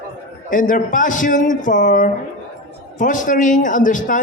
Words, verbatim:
and their passion for fostering understanding